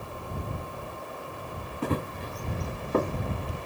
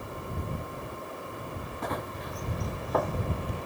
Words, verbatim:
(no speech)